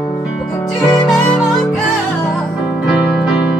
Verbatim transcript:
(no speech)